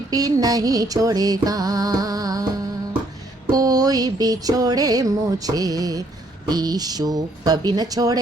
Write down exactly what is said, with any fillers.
भी नहीं छोड़ेगा, कोई भी छोड़े मुझे, ईशु कभी न छोड़े।